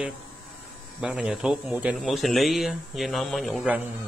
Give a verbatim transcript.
Bác là nhà thuốc mua chai nước muối sinh lý với nó mới nhổ răng.